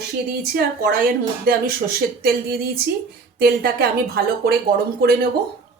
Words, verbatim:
বসিয়ে দিয়েছি আর কড়াইয়ের মধ্যে আমি সর্ষের তেল দিয়ে দিয়েছি। তেলটাকে আমি ভালো করে গরম করে নেব।